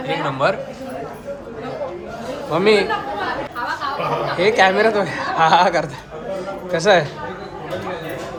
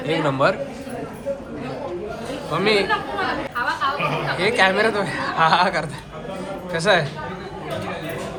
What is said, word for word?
एक number. Mummy हे camera तो हा हा करता कसं आहे